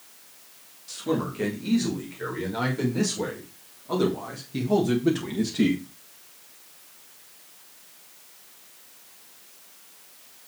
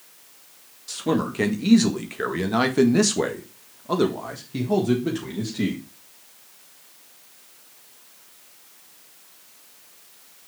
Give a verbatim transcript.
Swimmer can easily carry a knife in this way, otherwise he holds it between his teeth.